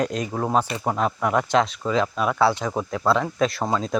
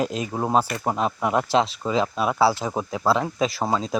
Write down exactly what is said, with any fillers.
এইগুলো মাছের পোনা আপনারা চাষ করে আপনারা কালচার করতে পারেন। তাই সম্মানিত